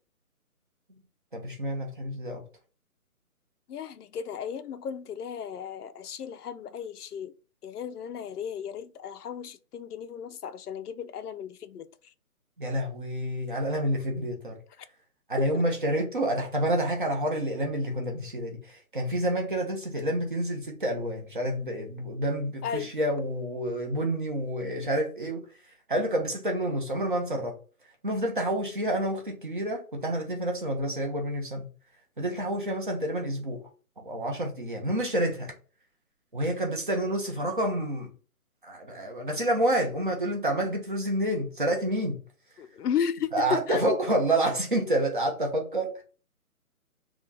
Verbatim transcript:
طب اشمعنى بتحبي ده اكتر؟ يعني كده ايام ما كنت لا اشيل هم اي شيء غير ان انا يا ريت يا ريت احوش اتنين جنيه ونص علشان اجيب القلم اللي فيه جليتر. يا لهوي على القلم اللي في جليتر. انا يوم ما اشتريته انا طب انا ضحك على حوار الاقلام اللي كنا بنشتريها دي. كان في زمان كده دسة اقلام بتنزل ست الوان مش عارف ب- بامب اي. فوشيا وبني ومش عارف ايه. قال له كان ب ستة جنيه ونص عمري ما انسى الرقم. المهم فضلت احوش فيها انا واختي الكبيره كنت احنا الاثنين في نفس المدرسه هي اكبر مني بسنه. فضلت احوش فيها مثلا تقريبا اسبوع او أو عشرة ايام المهم اشتريتها. وهي كانت ب ستة جنيه ونص فرقم غسيل اموال. امي هتقول لي انت عمال جبت فلوس دي منين؟ سرقت مين؟ قعدت افكر والله العظيم ثلاثة قعدت افكر.